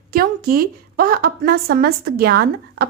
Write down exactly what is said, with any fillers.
क्योंकि वह अपना समस्त ज्ञान